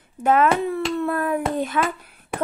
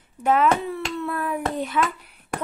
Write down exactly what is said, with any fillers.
dan melihat